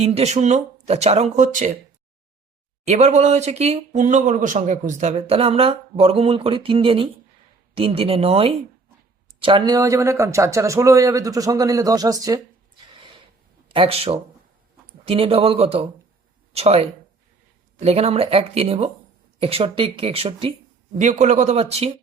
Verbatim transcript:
তিনটে শূন্য, তার চার অঙ্ক হচ্ছে। এবার বলা হয়েছে কি পূর্ণবর্গ সংখ্যা খুঁজতে হবে। তাহলে আমরা বর্গমূল করি, তিন দিয়ে নিই, তিন তিনে নয়, চার নেওয়া যাবে না কারণ চার চারা ষোলো হয়ে যাবে, দুটো সংখ্যা নিলে দশ আসছে। একশো, তিনে ডবল কত ছয়, তাহলে এখানে আমরা এক দিয়ে নেব, একষট্টি একষট্টি বিয়োগ করলে কত পাচ্ছি